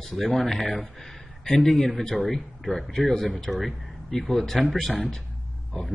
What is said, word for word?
So they want to have ending inventory, direct materials inventory, equal to ten percent